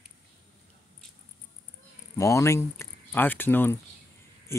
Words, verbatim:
Morning, afternoon,